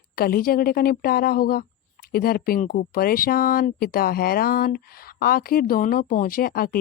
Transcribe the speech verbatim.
कल ही झगड़े का निपटारा होगा। इधर पिंकू परेशान, पिता हैरान। आखिर दोनों पहुंचे अगले